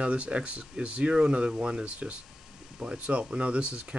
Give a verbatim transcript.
Now this x is zero, another one is just by itself. Now this is